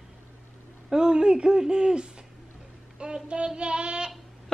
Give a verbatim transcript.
Oh my goodness.